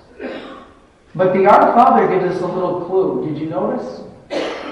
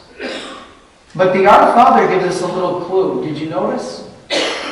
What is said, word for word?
But the Our Father gives us a little clue. Did you notice?